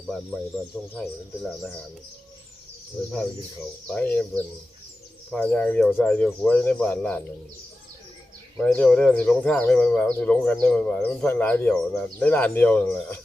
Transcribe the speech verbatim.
บ้านใหม่บ้านทรงไทยมันเป็นร้านอาหารเพื่อนพาไปกินเขาไปเพื่อนพายางเดียวใส่เดียวหัวในบ้านร้านนั่นไม่เดียวได้มันสิลงทางได้มันว่ามันสิลงกันได้มันว่ามันพันหลายเดียวนะได้ร้านเดียวนั่นแหละ